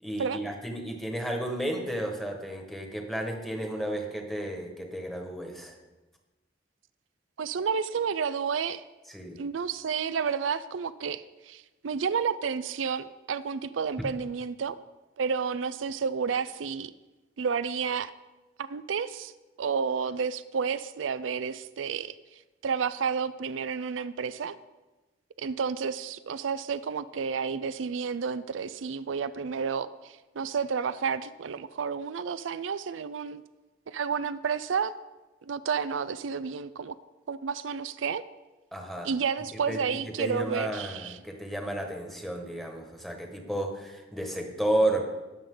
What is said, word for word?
¿Y, y, has ten- y tienes algo en mente? O sea, te- ¿qué, qué planes tienes una vez que te, que te gradúes? Pues una vez que me gradué, Sí. no sé, la verdad como que me llama la atención algún tipo de emprendimiento, pero no estoy segura si lo haría antes o después de haber este trabajado primero en una empresa. Entonces, o sea, estoy como que ahí decidiendo entre si voy a primero, no sé, trabajar a lo mejor uno o dos años en algún, en alguna empresa. No, todavía no decido bien cómo, cómo más o menos qué. Y Ajá. ya ¿Y qué después de te, y ahí qué te quiero ver. llama, qué te llama la atención, digamos? O sea, ¿qué tipo de sector?